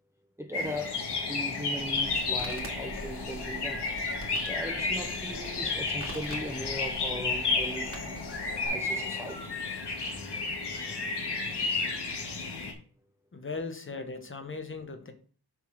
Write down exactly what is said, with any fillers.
It adapts to human needs while also improving them. The evolution of T V is essentially a mirror of our own evolution as a society. Well said. It's amazing to think.